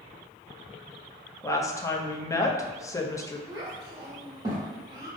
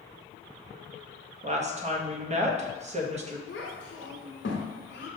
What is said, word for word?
Last time we met, said Mister